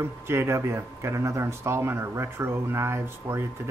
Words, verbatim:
J W, got another installment of Retro Knives for you today.